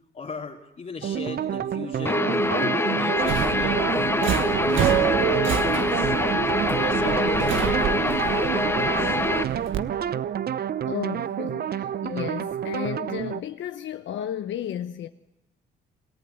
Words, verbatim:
or even a shared confusion about future trends, technologies, or something else. Oh, yes, and uh, because you always, yeah.